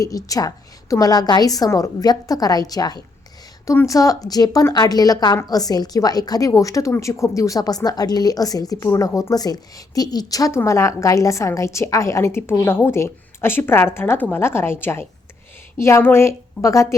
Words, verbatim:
इच्छा तुम्हाला गाईसमोर व्यक्त करायची आहे। तुमचं जे पण अडलेलं काम असेल किंवा एखादी गोष्ट तुमची खूप दिवसापासून अडलेली असेल, ती पूर्ण होत नसेल, ती इच्छा तुम्हाला गाईला सांगायची आहे आणि ती पूर्ण होऊ दे अशी प्रार्थना तुम्हाला करायची आहे। यामुळे बघा ते